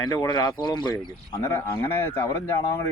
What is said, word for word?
അതിന്റെ കൂടെ രാസവളം പ്രയോഗിക്കും. അന്നേരം അങ്ങനെ ചവറും ചാണകം